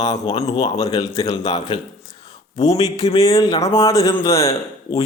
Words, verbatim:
அன்ஹு அவர்கள் திகழ்ந்தார்கள். பூமிக்கு மேல் நடமாடுகின்ற